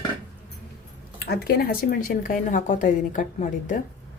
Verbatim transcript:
ಅದಕ್ಕೇನೆ ಹಸಿಮೆಣಸಿನ್ಕಾಯಿನೂ ಹಾಕೋತಾ ಇದ್ದೀನಿ ಕಟ್ ಮಾಡಿದ್ದು.